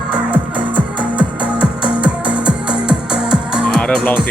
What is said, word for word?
เริ่มลองเสี